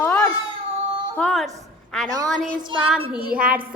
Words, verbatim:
horse, horse, and on his farm he had